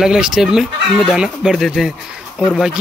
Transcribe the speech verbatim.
अलग अलग स्टेप में इनमें दाना भर देते हैं और बाकी